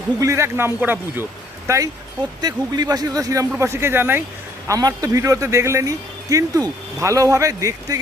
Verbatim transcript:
হুগলির এক নামকরা পুজো, তাই প্রত্যেক হুগলিবাসী তথা শ্রীরামপুরবাসীকে জানাই, আমার তো ভিডিওতে দেখলেনি, কিন্তু ভালোভাবে দেখতে